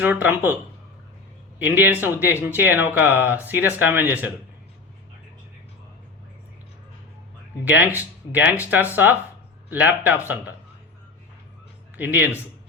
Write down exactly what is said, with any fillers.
Trump ఇండియన్స్ని ఉద్దేశించి ఆయన ఒక సీరియస్ కామెంట్ చేశారు. గ్యాంగ్స్ గ్యాంగ్స్టర్స్ ఆఫ్ ల్యాప్టాప్స్ అంట ఇండియన్స్.